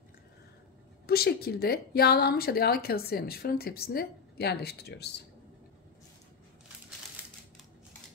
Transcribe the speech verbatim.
Bu şekilde yağlanmış ya da yağlı kağıt serilmiş fırın tepsisine yerleştiriyoruz.